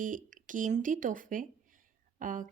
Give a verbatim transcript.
कीमती तोहफे